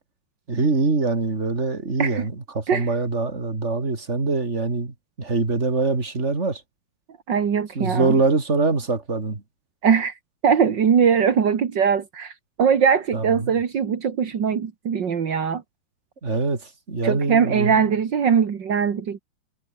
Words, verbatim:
İyi iyi yani böyle iyi yani kafam bayağı da dağılıyor. Sen de yani heybede bayağı bir şeyler var. Ay yok ya. Zorları sonraya mı sakladın? Bilmiyorum, bakacağız. Ama gerçekten Tamam. sana bir şey, bu çok hoşuma gitti benim ya. Evet Çok yani hem eğlendirici hem bilgilendirici.